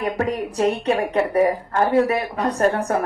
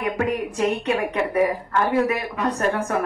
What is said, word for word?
எப்படி ஜெயிக்க வைக்கிறது, ஆர்வி உதயகுமார் சார் சொன்னாங்க.